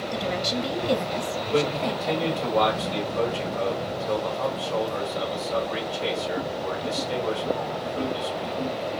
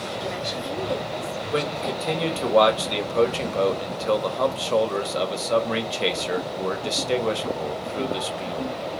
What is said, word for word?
Quinn continued to watch the approaching boat until the humped shoulders of a submarine chaser were distinguishable through the speed.